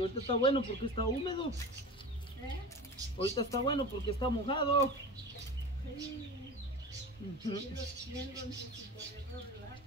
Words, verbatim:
Ahorita está bueno porque está húmedo. ¿Eh? Ahorita está bueno porque está mojado. Sí. Uh-huh.